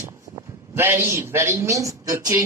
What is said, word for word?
Vary. Vary means to change.